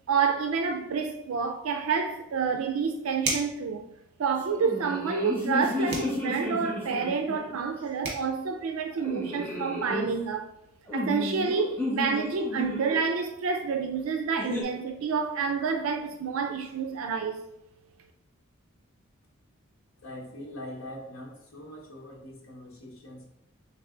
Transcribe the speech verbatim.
or even a brisk walk can help uh, release tension too. Talking to someone you trust like a friend or a parent or counselor also prevents emotions from piling up. Essentially, managing underlying stress reduces the intensity of anger when small issues arise. I feel like I have learned so much over these conversations.